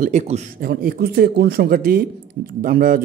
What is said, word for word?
একুশ। এখন একুশ থেকে কোন সংখ্যাটি আমরা